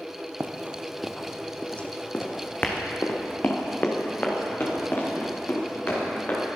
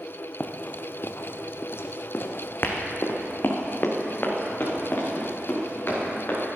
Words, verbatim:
(no speech)